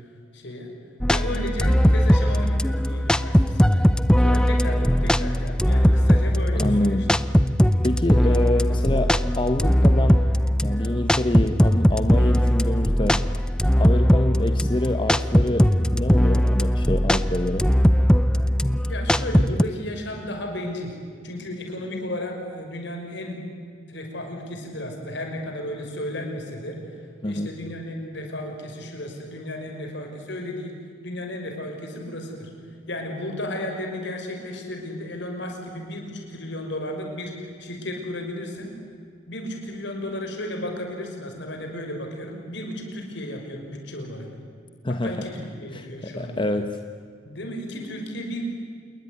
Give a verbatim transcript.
Peki e, mesela Avrupa'dan yani İngiltere'yi, Almanya'yı düşündüğümüzde Amerika'nın eksileri, artıları ne oluyor? Yani şey artıları. Ya şöyle, buradaki yaşam daha bencil. Çünkü ekonomik olarak dünyanın en refah ülkesidir aslında. Her ne kadar öyle söylenmese de. Hı hı. İşte dünyanın en refah ülkesi şurası, dünyanın en refah ülkesi öyle değil. Dünyanın en refah ülkesi burasıdır. Yani burada hayallerini gerçekleştirdiğinde Elon Musk gibi bir buçuk trilyon dolarlık bir şirket kurabilirsin. Bir buçuk trilyon dolara şöyle bakabilirsin aslında, ben de böyle bakıyorum. Bir buçuk Türkiye yapıyor bütçe olarak. Hatta iki Türkiye yapıyor şu an. Evet. Değil mi? İki Türkiye bir